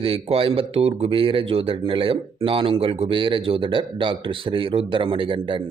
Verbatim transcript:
இது கோயம்புத்தூர் குபேர ஜோதிட நிலையம். நான் உங்கள் குபேர ஜோதிடர் டாக்டர் ஸ்ரீ ருத்ரமணிகண்டன்.